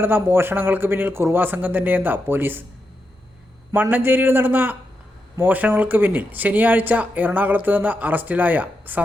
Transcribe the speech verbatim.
നടന്ന മോഷണങ്ങൾക്ക് പിന്നിൽ കുറുവാ സംഘം തന്നെയെന്ന് പോലീസ്. മണ്ണഞ്ചേരിയിൽ നടന്ന മോഷണങ്ങൾക്ക് പിന്നിൽ ശനിയാഴ്ച എറണാകുളത്ത് നിന്ന് അറസ്റ്റിലായ